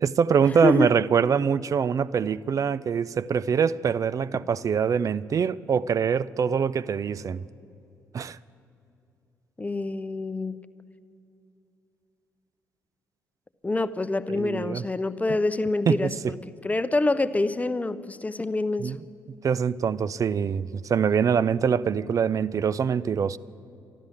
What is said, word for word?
Esta pregunta me recuerda mucho a una película que dice, ¿prefieres perder la capacidad de mentir o creer todo lo que te dicen? Eh, no, pues la primera, o sea, no puedes decir mentiras, Sí. porque creer todo lo que te dicen, no, pues te hacen bien menso. Te hacen tonto, sí. Se me viene a la mente la película de Mentiroso, Mentiroso.